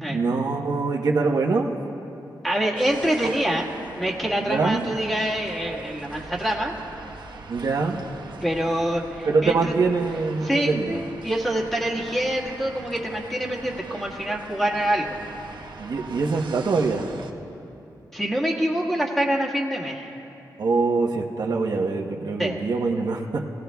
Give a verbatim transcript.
Eh, No, ¿y qué tal, bueno? A ver, es entretenida. No es que la trama, tú ¿Ya? digas, eh, eh, la mansa trama, ¿Ya? pero Pero te entre- mantiene entretenido. sí, y eso de estar eligiendo y todo, como que te mantiene pendiente, es como al final jugar a algo. ¿Y, y esa está todavía? Si no me equivoco, la sacan a fin de mes. Oh, si está la voy a ver, yo creo que Sí. el día o mañana.